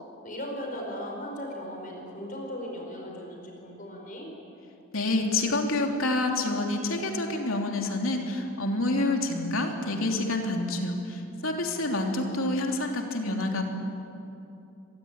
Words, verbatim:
이런 변화가 환자 경험에도 긍정적인 영향을 줬는지 궁금하네. 네, 직원교육과 지원이 체계적인 병원에서는 업무 효율 증가, 대기 시간 단축, 서비스 만족도 향상 같은 변화가